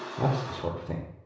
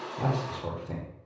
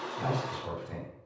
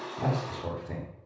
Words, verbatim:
That's the sort of thing.